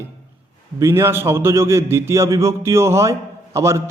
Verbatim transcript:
বিনা শব্দযোগে দ্বিতীয়া বিভক্তিও হয়, আবার